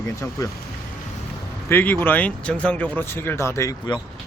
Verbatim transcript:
괜찮고요. 배기구 라인 정상적으로 체결 다 되어 있고요.